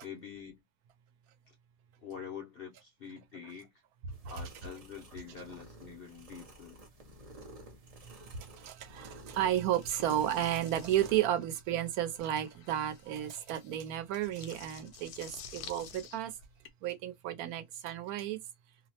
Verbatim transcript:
Maybe whatever trips we take, ourselves will take that lesson even deeper. I hope so. And the beauty of experiences like that is that they never really end. They just evolve with us, waiting for the next sunrise.